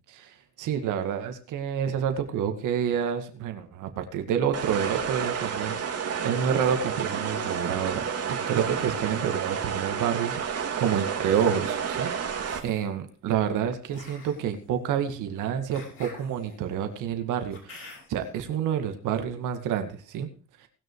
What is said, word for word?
Sí, la verdad es que ese asalto que hubo que días, bueno, a partir del otro, del otro día también, es muy raro que empiecen a insurgir ahora. Y creo que es que han empezado a poner el barrio como entre ojos, ¿sí? Em, la verdad es que siento que hay poca vigilancia, poco monitoreo aquí en el barrio. O sea, es uno de los barrios más grandes, ¿sí?